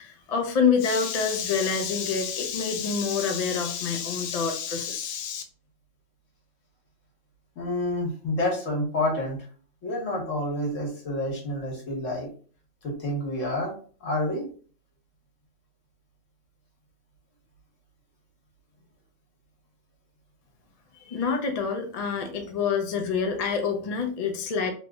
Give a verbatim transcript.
Often without us realizing it, it made me more aware of my own thought process. Mm, that's so important. We are not always as rational as we like to think we are, are we? Not at all. Uh, it was a real eye opener. It's like